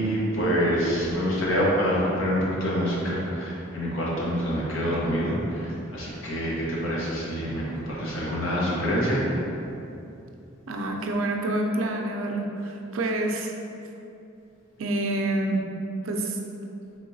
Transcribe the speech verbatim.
Y pues me gustaría poder poner un poquito de música en mi cuarto mientras me quedo dormido. Así que, ¿qué te parece si me compartes alguna sugerencia? Ah, qué bueno, qué buen plan, Eduardo. Pues, eh, pues